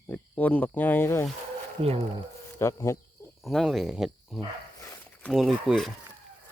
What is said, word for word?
ปนบักง่ายเลยยังจักเห็ดนั่งเหล่เห็ดมูลอุยปุย